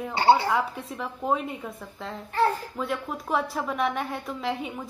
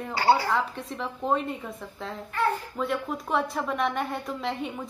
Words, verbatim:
और आपके सिवा कोई नहीं कर सकता है। मुझे खुद को अच्छा बनाना है तो मैं ही मुझे